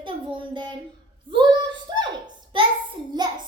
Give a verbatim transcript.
The wonder. Våra Sveriges bäst läst.